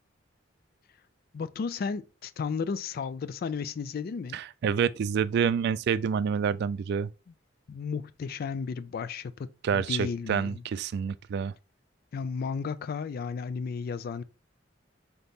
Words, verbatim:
Batu, sen Titanların Saldırısı animesini izledin mi? Evet, izledim. En sevdiğim animelerden biri. Muhteşem bir başyapıt değil Gerçekten mi? kesinlikle. Ya mangaka, yani animeyi yazan